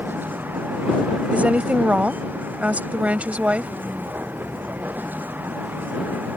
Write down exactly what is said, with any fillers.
"Is anything wrong?" asked the rancher's wife.